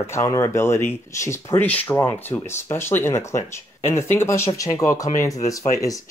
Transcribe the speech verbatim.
Her counter ability, she's pretty strong too, especially in the clinch. And the thing about Shevchenko coming into this fight is